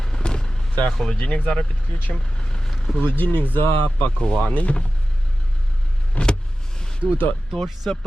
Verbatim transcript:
Це холодильник зараз підключимо. Холодильник запакований. Тут теж все